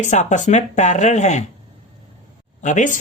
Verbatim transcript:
आपस में पैरेलल हैं। अब इस